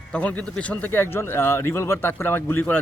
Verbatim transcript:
তখন কিন্তু পেছন থেকে একজন রিভলভার তাক করে আমাকে গুলি করার